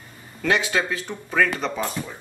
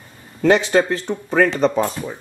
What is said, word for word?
Next step is to print the password.